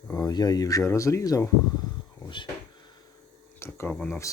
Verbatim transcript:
Я її вже розрізав. Ось така вона